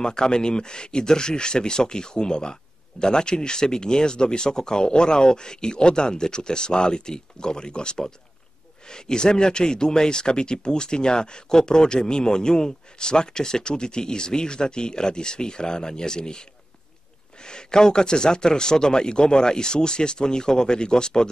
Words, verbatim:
kamenim i držiš se visokih humova, da načiniš sebi gnjezdo visoko kao orao i odande ću te svaliti, govori Gospod. I zemlja će i Dumejska biti pustinja, ko prođe mimo nju, svak će se čuditi i zviždati radi svih rana njezinih. Kao kad se zatr Sodoma i Gomora i susjedstvo njihovo, veli Gospod,